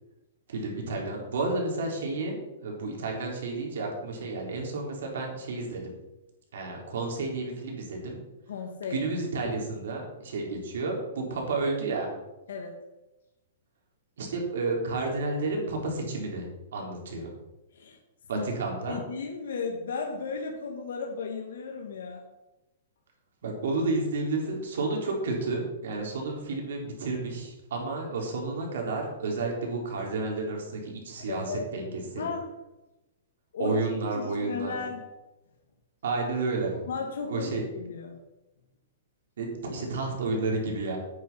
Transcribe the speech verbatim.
Film İtalyan. Bu arada mesela şeyi e, bu İtalyan şey deyince aklıma şey geldi. En son mesela ben şey izledim. Ee, Konsey diye bir film izledim. Konsey. Günümüz İtalya'sında şey geçiyor. Bu Papa öldü ya. Evet. İşte e, kardinallerin Papa seçimini anlatıyor. Sana bir Vatikan'da. şey diyeyim mi? Ben böyle konulara bayılıyorum ya. Bak onu da izleyebilirsin. Sonu çok kötü. Yani sonu filmi bitirmiş. Ama o sonuna kadar özellikle bu kardinaller arasındaki iç siyaset dengesi, Ha, o oyunlar, oyunlar. çekişmeler. Aynen öyle. Onlar çok O şey hoşuma gidiyor. e, işte taht oyunları gibi ya.